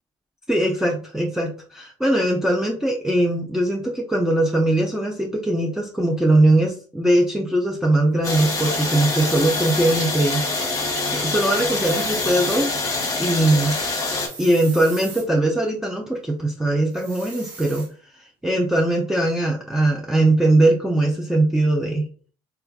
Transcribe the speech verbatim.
Sí, exacto, exacto. Bueno, eventualmente eh, yo siento que cuando las familias son así pequeñitas, como que la unión es, de hecho, incluso hasta más grande, porque como que solo confían entre, solo van a confiar entre ustedes dos y, y eventualmente, tal vez ahorita no, porque pues todavía están jóvenes, pero eventualmente van a, a, a entender como ese sentido de,